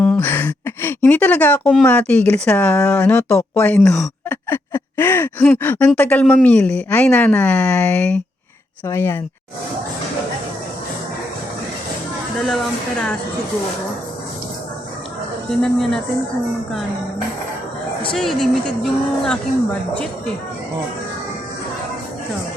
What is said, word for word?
Hmm, hindi talaga ako matigil sa ano, tokwa, eh, 'no. Ang tagal mamili. Hi, nanay. So, ayan. Dalawang piraso siguro. Tingnan nga natin kung magkano yun. Kasi limited yung aking budget, eh. Oh. So